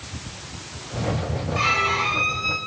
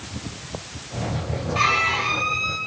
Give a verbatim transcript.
(no speech)